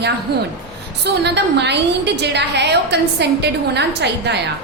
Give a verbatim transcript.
ਹੋਣ। ਸੋ ਉਹਨਾਂ ਦਾ ਮਾਈਂਡ ਜਿਹੜਾ ਹੈ ਉਹ ਕੰਸੈਂਟਡ ਹੋਣਾ ਚਾਹੀਦਾ ਆ।